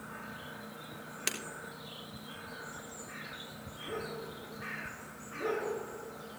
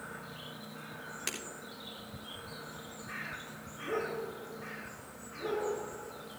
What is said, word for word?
(no speech)